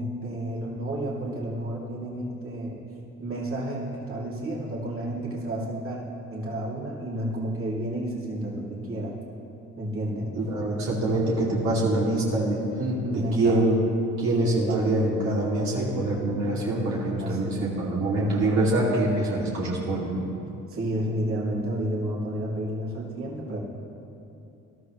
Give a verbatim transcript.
este, los novios, porque a lo mejor tienen este, mesas establecidas, ¿no? Con la gente que se va a sentar en cada una y no es como que vienen y se sientan donde quieran, ¿me entiendes? No, exactamente, que te pase una lista de, de quién, quiénes entrarían en cada mesa y poner numeración para que ellos también sepan al momento de ingresar qué mesa les corresponde. Sí, definitivamente ahorita me voy a poner a pedir la suficiente, pero